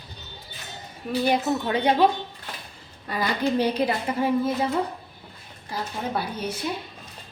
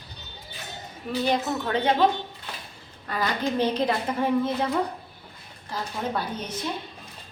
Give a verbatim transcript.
নিয়ে এখন ঘরে যাব, আর আগে মেয়েকে ডাক্তারখানায় নিয়ে যাব, তারপরে বাড়ি এসে